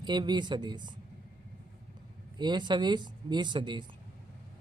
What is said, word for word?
A B सदिश, ए सदिश B सदिश,